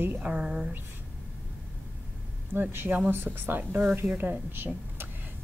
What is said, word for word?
The earth. Look, she almost looks like dirt here, doesn't she?